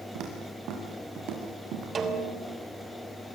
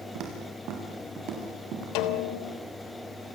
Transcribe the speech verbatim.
(no speech)